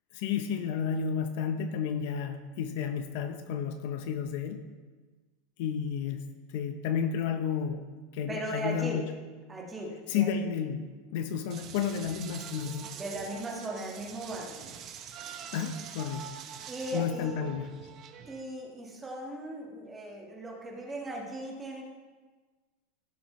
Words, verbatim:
Sí, sí, la verdad ayudó bastante. También ya hice amistades con los conocidos de él. Y, este, también creo algo que Pero de ayuda mucho allí, allí, de sí, del ahí. del de su zona, bueno, de la misma zona de él. De la misma zona, del mismo barrio. Ajá, correcto. Y No están tan y lejos. y y son, eh, los que viven allí tienen